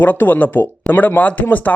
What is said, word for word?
പുറത്തു വന്നപ്പോൾ നമ്മുടെ മാധ്യമ